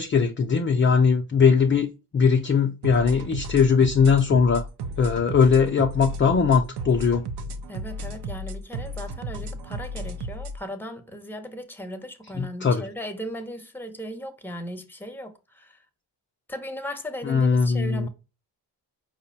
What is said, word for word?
gerekli değil mi? Yani belli bir birikim, yani iş tecrübesinden sonra e, öyle yapmak daha mı mantıklı oluyor? Evet evet, yani bir kere zaten öncelikle para gerekiyor. Paradan ziyade bir de çevrede çok önemli. Tabii. Çevre edinmediğin sürece yok, yani hiçbir şey yok. Tabii üniversitede edindiğimiz çevre Hmm,